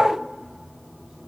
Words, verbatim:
(no speech)